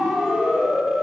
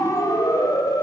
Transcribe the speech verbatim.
(no speech)